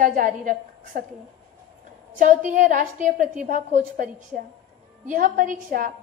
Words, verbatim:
जारी रख सके। चौथी है राष्ट्रीय प्रतिभा खोज परीक्षा। यह परीक्षा